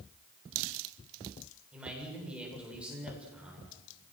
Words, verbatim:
You might even be able to leave some notes behind.